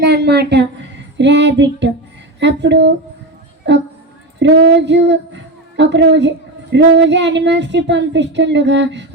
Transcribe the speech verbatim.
అన్నమాట ర్యాబిట్. అప్పుడు రోజు ఒక రోజు రోజు యానిమల్స్ని పంపిస్తుండగా